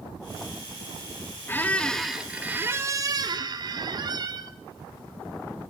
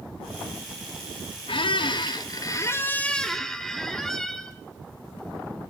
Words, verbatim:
(no speech)